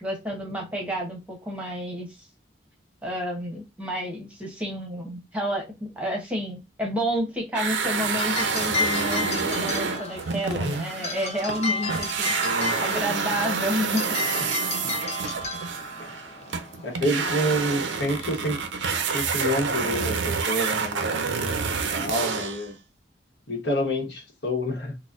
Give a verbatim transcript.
gostando de uma pegada um pouco mais, um, mais assim, ela, assim, é bom ficar no seu momento sozinho ouvindo uma música daquela, né? É realmente assim, agradável. Às vezes com sempre tem sentimento de pessoa, né? Literalmente sou, né?